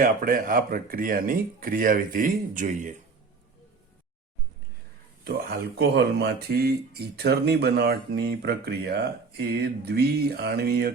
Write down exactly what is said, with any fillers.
આપણે આ પ્રક્રિયાની ક્રિયાવિધિ જોઈએ. તો આલ્કોહોલમાંથી ઇથરની બનાવટની પ્રક્રિયા એ દ્વિઆણ્વીય